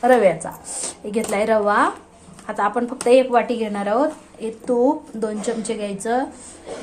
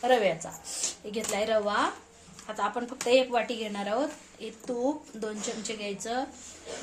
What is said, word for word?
रव्याचा. एक घेतलाय रवा. आता आपण फक्त एक वाटी घेणार आहोत. एक तूप दोन चमचे घ्यायचं.